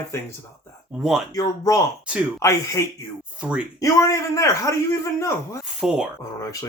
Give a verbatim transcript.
things about that. One, you're wrong. Two, I hate you. Three, you weren't even there. How do you even know? What? Four, I don't actually